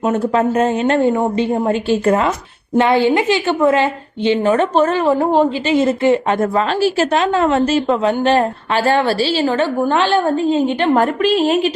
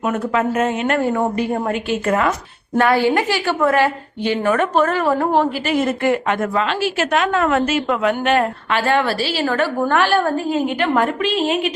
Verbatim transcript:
உனக்கு பண்ணுறேன், என்ன வேணும் அப்படிங்கிற மாதிரி கேட்குறா. நான் என்ன கேட்க போறேன், என்னோட பொருள் ஒண்ணு உன்கிட்ட இருக்கு, அதை வாங்கிக்கத்தான் நான் வந்து இப்ப வந்தேன். அதாவது என்னோட குணால வந்து என்கிட்ட மறுபடியும் என்கிட்ட